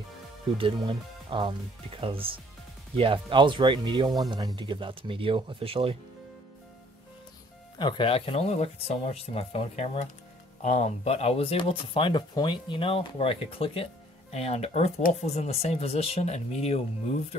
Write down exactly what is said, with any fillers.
who did win, um, because, yeah, if I was right and Medio won, then I need to give that to Medio, officially. Okay, I can only look at so much through my phone camera, um, but I was able to find a point, you know, where I could click it, and Earthwolf was in the same position, and Medio moved